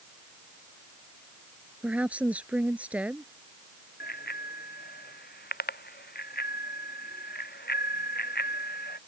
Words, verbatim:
Perhaps in the spring instead?